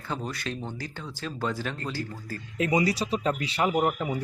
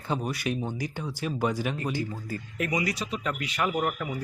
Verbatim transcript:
দেখাবো সেই মন্দিরটা হচ্ছে বজরংবলী মন্দির। এই মন্দির চত্বরটা বিশাল বড় একটা মন্দির।